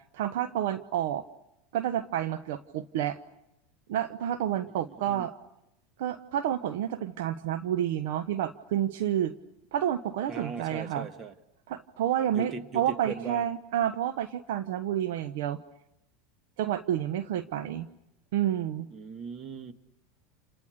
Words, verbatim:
ทางภาคตะวันออกก็น่าจะไปมาเกือบครบแล้วนะภาคตะวันตกก็ก็ภาคตะวันตกนี่น่าจะเป็นกาญจนบุรีเนาะที่แบบขึ้นชื่อภาคตะวันตกก็น่าอ่าสนใจใช่อะค่ะใช่ใช่เพราะเพราะว่ายังไม่อยู่ติดอเพราะว่าไปยู่ติดเพื่อนแค่บ้านอ่าเพราะว่าไปแค่กาญจนบุรีมาอย่างเดียวจังหวัดอื่นยังไม่เคยไปอืม อืม